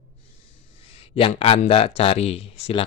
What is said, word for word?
yang Anda cari. Silakan